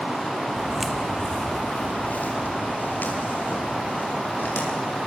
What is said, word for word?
(no speech)